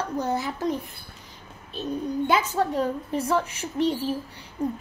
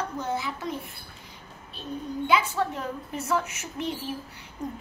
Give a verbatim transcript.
what will happen if, that's what the result should be if you